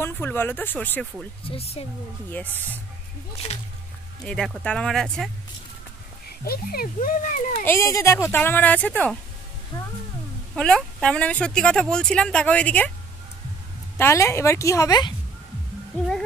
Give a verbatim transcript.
কোন ফুল বলো তো? সর্ষে ফুল। সর্ষে ফুল, ইয়েস। এই দেখো তালা মারা আছে, এই যে দেখো তালা মারা আছে তো, হলো? তার মানে আমি সত্যি কথা বলছিলাম। তাকাও এদিকে, তাহলে এবার কি হবে?